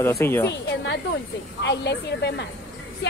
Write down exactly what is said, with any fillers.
Yo. Sí, es más dulce. Ahí le sirve más.